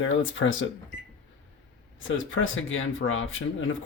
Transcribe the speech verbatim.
There, let's press it. It says press again for option, and of